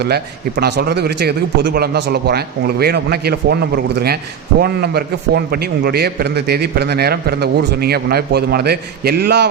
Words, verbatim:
இல்லை. இப்போ நான் சொல்கிறது விருச்சிகத்துக்கு பொது பலன் தான் சொல்ல போகிறேன். உங்களுக்கு வேணும் அப்படின்னா கீழே ஃபோன் நம்பர் கொடுத்துருங்க. ஃபோன் நம்பருக்கு ஃபோன் பண்ணி உங்களுடைய பிறந்த தேதி, பிறந்த நேரம், பிறந்த ஊர் சொன்னீங்க அப்படின்னாவே போதுமானது. எல்லா